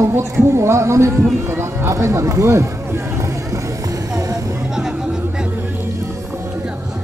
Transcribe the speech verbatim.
我哭了，那边喷火了，阿贝哪里去？